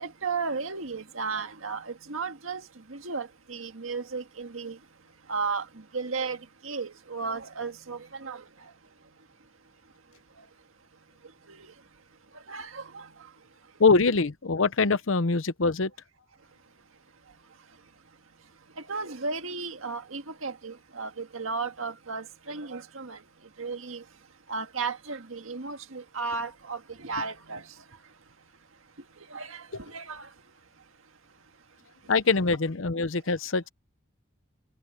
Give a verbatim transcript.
It uh, really is, and uh, it's not just visual. The music in the uh, Gilded Cage was also phenomenal. Oh, really? What kind of uh, music was it? It was very uh, evocative uh, with a lot of uh, string instrument. It really uh, captured the emotional arc of the characters. I can imagine uh, music has such